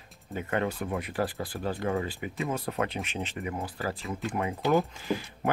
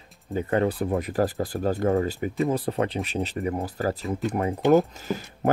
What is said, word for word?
de care o să vă ajutați ca să dați garul respectiv. O să facem și niște demonstrații un pic mai încolo. Mai